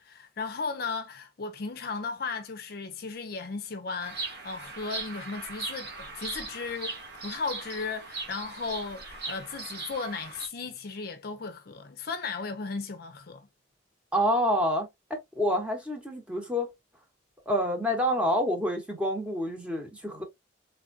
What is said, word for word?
然后呢，我平常的话就是其实也很喜欢，呃，喝那个什么橘子橘子汁、葡萄汁，然后呃自己做奶昔，其实也都会喝。酸奶我也会很喜欢喝。哦，哎，我还是就是比如说，呃，麦当劳我会去光顾，就是去喝，